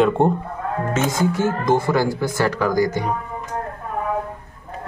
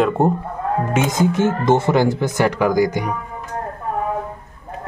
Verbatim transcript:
को डीसी की दो सौ रेंज पे सेट कर देते हैं।